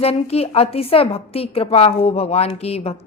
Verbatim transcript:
जन की अतिशय भक्ति कृपा हो, भगवान की भक्ति